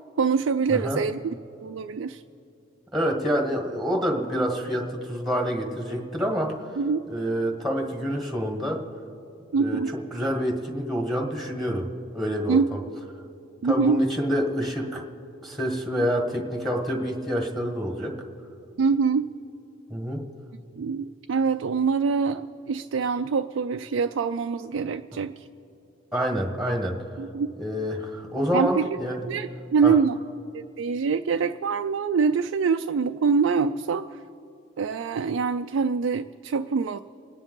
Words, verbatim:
Hı Konuşabiliriz. hı. Eylül olabilir. Evet, yani o da biraz fiyatı tuzlu hale getirecektir ama Hı e, tabii ki günün sonunda hı. e, çok güzel bir etkinlik olacağını düşünüyorum öyle bir Hı hı. ortam. Hı Tabii bunun hı. içinde ışık, ses veya teknik altyapı ihtiyaçları da olacak. Hı hı. Hı hı. Evet, onları işte yani toplu bir fiyat almamız gerekecek. Aynen, aynen. E, O Ya zaman peki yani sence hani ha, na- D J'ye gerek var mı? Ne düşünüyorsun bu konuda, yoksa e, yani kendi çapımız